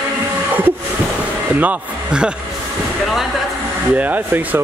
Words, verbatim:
Enough. Can I land that? Yeah, I think so.